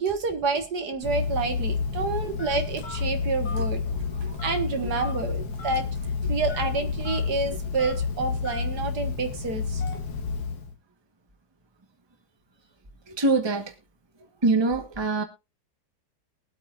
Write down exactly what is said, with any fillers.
Use it wisely, enjoy it lightly. Don't let it shape your worth. And remember that real identity is built offline, not in pixels. True that. You know, uh,